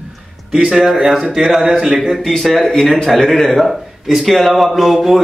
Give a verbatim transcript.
तीस हजार यहाँ से तेरह हजार से लेकर तीस हजार इन एंड सैलरी रहेगा। इसके अलावा आप लोगों को